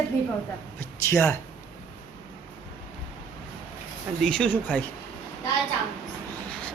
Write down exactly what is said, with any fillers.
નહીં ભાવતા. અચ્છા ડીશો શું ખાય? દાળ ચાવલ.